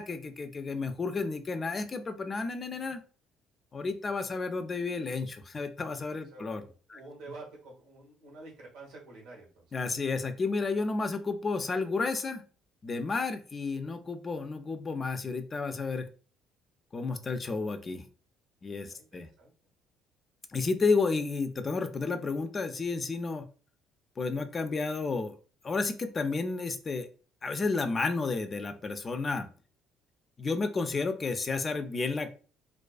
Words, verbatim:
que, que, que, que, que me jurjes ni que nada. Es que, pero, pues, no, no, no, no, no. Ahorita vas a ver dónde vive el Encho. Ahorita vas a ver el Ese color. hubo un debate con un una discrepancia culinaria, entonces. Así es. Aquí, mira, yo nomás ocupo sal gruesa de mar y no ocupo no ocupo más. Y ahorita vas a ver cómo está el show aquí. Y, Ah, este, interesante. y sí te digo, y y tratando de responder la pregunta, sí, en sí no, pues, no ha cambiado. Ahora sí que también, este, a veces la mano de de la persona, yo me considero que sé hacer bien la